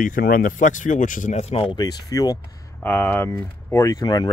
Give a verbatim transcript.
You can run the flex fuel, which is an ethanol-based fuel, um, or you can run